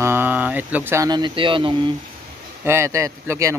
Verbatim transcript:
Uh, itlog sana nito yun nung eh, ito, itlog yan